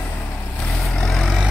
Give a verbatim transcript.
(no speech)